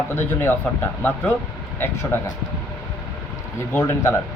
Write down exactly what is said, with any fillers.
আপনাদের জন্য এই অফারটা মাত্র একশো টাকা, এই গোল্ডেন কালার।